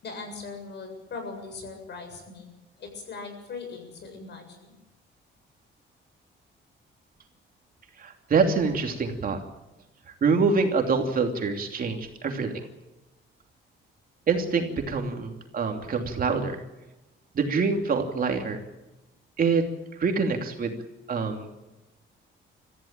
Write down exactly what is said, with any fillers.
The answer would probably surprise me. It's like freeing to imagine. That's an interesting thought. Removing adult filters change everything. Instinct become um, becomes louder. The dream felt lighter. It reconnects with um,